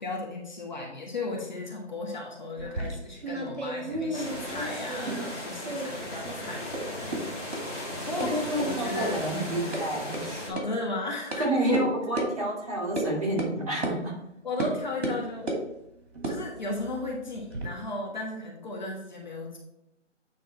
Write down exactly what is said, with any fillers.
不要整天吃外面，所以我其实从国小的时候就开始去跟着我妈一起那边洗菜啊，去吃凉菜。哦，真的吗？没有，我不会挑菜，我就随便拿。我都挑一挑就，就是有时候会记，然后但是可能过一段时间没有煮。